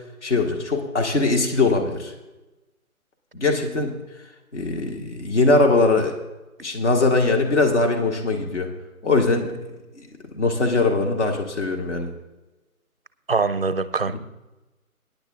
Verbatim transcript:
şey olacak. Çok aşırı eski de olabilir. Gerçekten e, yeni arabalara nazaran yani biraz daha benim hoşuma gidiyor. O yüzden nostalji arabalarını daha çok seviyorum yani. Anladım kanka.